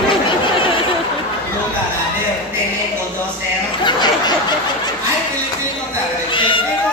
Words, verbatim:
Luca, dale, te le con dos ceros. Ay, que le pido tarde.